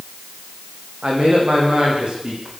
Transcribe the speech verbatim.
I made up my mind to speak.